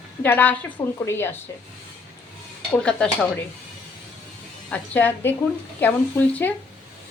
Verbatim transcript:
যারা আসে ফোন করেই আসে কলকাতা শহরে। আচ্ছা দেখুন কেমন ফুলছে।